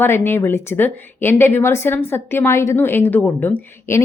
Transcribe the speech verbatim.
അവർ എന്നെ വിളിച്ചത് എൻ്റെ വിമർശനം സത്യമായിരുന്നു എന്നതുകൊണ്ടും